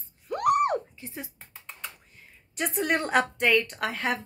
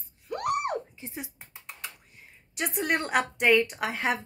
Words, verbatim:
Kisses. Just a little update. I have